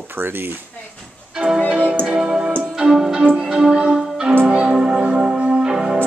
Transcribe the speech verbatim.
Pretty.